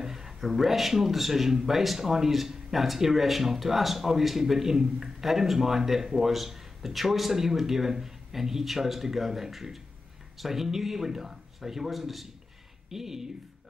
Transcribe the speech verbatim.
a rational decision based on his, now it's irrational to us obviously, but in Adam's mind that was the choice that he was given, and he chose to go that route. So he knew he would die, so he wasn't deceived. Eve,